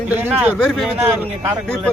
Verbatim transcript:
Intelligence, you are very familiar with people.